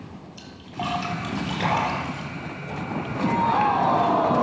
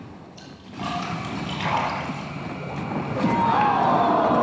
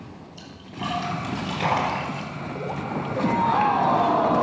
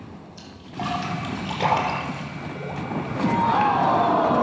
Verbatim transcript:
(no speech)